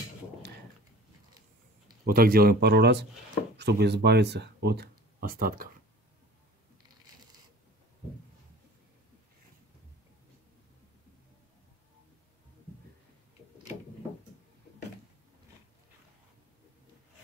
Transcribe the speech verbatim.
Вот так делаем пару раз, чтобы избавиться от остатков.